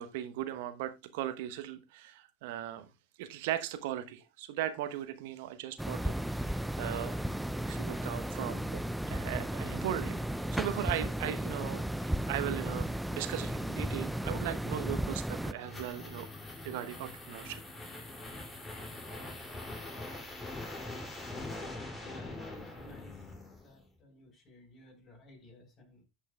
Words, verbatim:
paying good amount, but the quality is little, uh, it lacks the quality. So that motivated me. You know, I just got uh, down from and importantly. So before I, I you know, I will you know discuss it in detail. I would like to know your perspective as well, you know, regarding entrepreneurship. That uh, you shared your ideas and